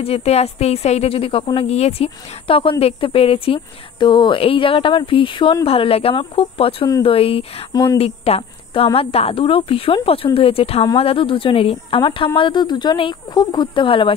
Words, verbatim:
যেতে আসতে এই সাইডে যদি কখনো গিয়েছি তখন দেখতে পেরেছি। তো এই জায়গাটা আমার ভীষণ ভালো লাগে, আমার খুব পছন্দ এই মন্দিরটা। তো আমার দাদুরও ভীষণ পছন্দ হয়েছে, ঠাম্মা দাদু দুজনেরই। আমার ঠাম্মা দাদু দুজনেই খুব ঘুরতে ভালোবাসে।